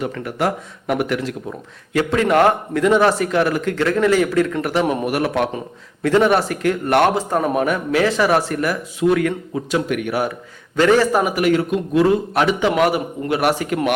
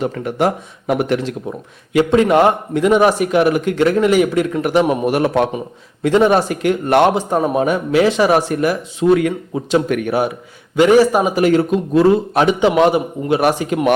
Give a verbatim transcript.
அப்படின்றது தான் நம்ம தெரிஞ்சுக்க போகிறோம். எப்படின்னா மிதுன ராசிக்காரர்களுக்கு கிரகநிலை எப்படி இருக்குன்றத நம்ம முதல்ல பார்க்கணும். மிதுன ராசிக்கு லாபஸ்தானமான மேஷ ராசியில சூரியன் உச்சம் பெறுகிறார். விரயஸ்தானத்துல இருக்கும் குரு அடுத்த மாதம் உங்க ராசிக்கு